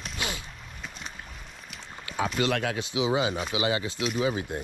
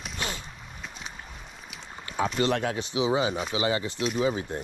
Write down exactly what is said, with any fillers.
I feel like I can still run. I feel like I can still do everything.